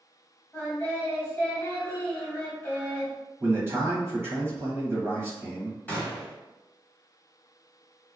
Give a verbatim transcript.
When the time for transplanting the rice came,